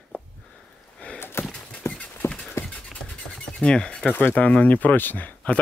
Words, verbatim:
Не, какое-то оно непрочное. А